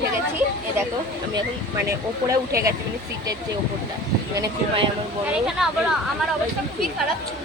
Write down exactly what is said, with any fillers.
গেছি এই দেখো আমি এখন মানে ওপরে উঠে গেছি মানে সিটের যে ওপরটা মানে ঘুমায় আমার বড় এখানে আবার আমার অবস্থা খুবই খারাপ